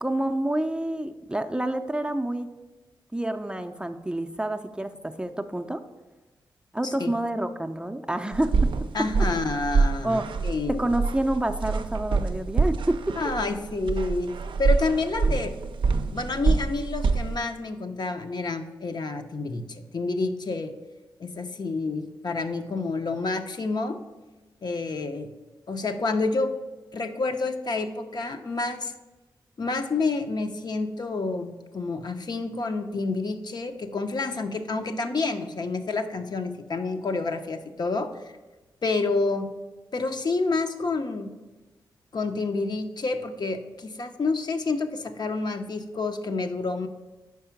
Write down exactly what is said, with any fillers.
como muy, la, la letra era muy tierna, infantilizada, si quieres, hasta cierto punto. Autos, moda y Sí. rock and roll. Ah, Ajá, o te sí. conocí en un bazar un sábado a mediodía. Ay, sí. Pero también las de, bueno, a mí, a mí los que más me encontraban era, era Timbiriche. Timbiriche es así para mí como lo máximo. Eh, o sea, cuando yo recuerdo esta época, más, más me, me siento como afín con Timbiriche que con Flans, aunque, aunque también, o sea, y me sé las canciones y también coreografías y todo, pero, pero sí más con con Timbiriche, porque quizás, no sé, siento que sacaron más discos, que me duró